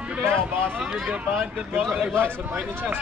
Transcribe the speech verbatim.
Good ball, Boston. You're good, bud. Good luck. Good luck. Right in the chest.